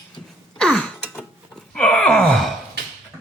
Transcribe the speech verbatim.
Ah. Ah.